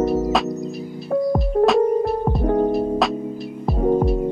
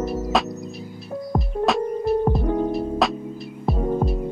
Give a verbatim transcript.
(no speech)